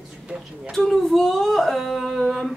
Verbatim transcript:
Super génial. Tout nouveau, euh,